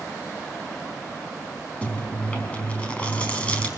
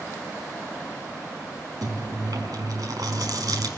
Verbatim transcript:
(no speech)